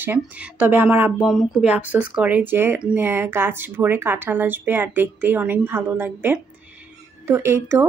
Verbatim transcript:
তবে আমার আব্বু আম্মু খুবই আফসোস করে যে গাছ ভরে কাঁঠাল আসবে আর দেখতেই অনেক ভালো লাগবে। তো এই তো